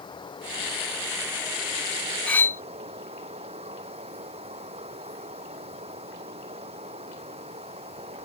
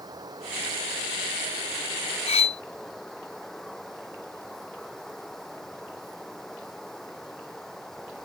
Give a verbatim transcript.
(no speech)